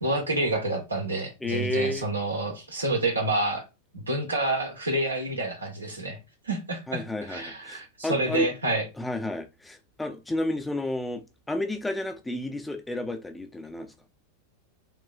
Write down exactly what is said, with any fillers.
語学留学だったんで、全然そええ、の、住むというかまあ、文化触れ合いみたいな感じですね。はいはいはいはい。あ、あの、それで、はい。はいはい。あ、ちなみにその、アメリカじゃなくてイギリスを選ばれた理由っていうのは何ですか？